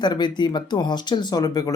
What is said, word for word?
ತರಬೇತಿ ಮತ್ತು ಹಾಸ್ಟೆಲ್ ಸೌಲಭ್ಯಗಳು